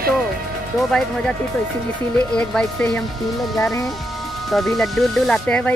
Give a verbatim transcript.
तो दो बाइक हो जाती तो इसीलिए इसीलिए एक बाइक से ही हम तीन लोग जा रहे हैं। तो अभी लड्डू उड्डू लाते हैं भाई।